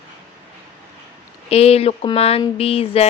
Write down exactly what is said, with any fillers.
A. Luqman, B. Zaid